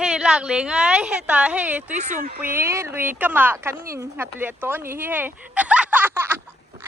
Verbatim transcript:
Hey lạc lên ấy, hey ta hey tuy sung quý, lui cái mà cắn nhìn ngặt liệt tố nhỉ hey.